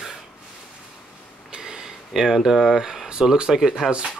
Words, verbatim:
And uh, so it looks like it has